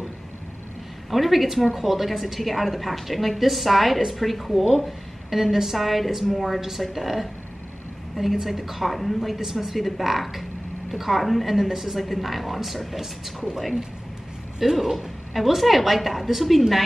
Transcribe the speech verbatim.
I wonder if it gets more cold, like as I take it out of the packaging. Like this side is pretty cool, and then this side is more just like the, I think it's like the cotton. Like this must be the back, the cotton, and then this is like the nylon surface. It's cooling. Ooh, I will say I like that. This will be nice.